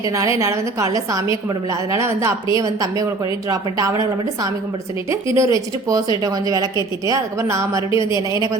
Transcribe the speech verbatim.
இதனால என்னால் வந்து காலைல சாமியை கும்பிட முடியல. அதனால வந்து அப்படியே வந்து தம்பியை கொண்டு போய் ட்ராப் பண்ணிட்டு அவனுங்களை மட்டும் சாமி கும்பிட சொல்லிட்டு தின்னூறு வச்சுட்டு போக சொல்லிட்டு கொஞ்சம் விளக்கேற்றிட்டு அதுக்கப்புறம் நான் மறுபடியும் வந்து என்ன எனக்கு